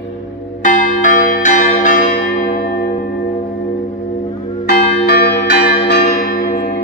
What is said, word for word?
(no speech)